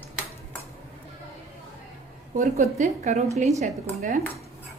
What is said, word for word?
ஒரு கொத்து கருவேப்பிலையும் சேர்த்துக்கோங்க.